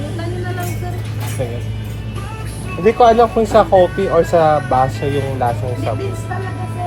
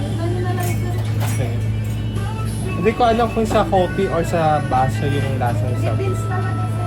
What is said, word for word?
Okay. Hindi ko alam kung sa coffee or sa basa yung lasang sabi.